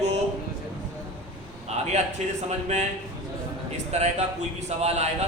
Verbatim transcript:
को आगे अच्छे से समझ में, इस तरह का कोई भी सवाल आएगा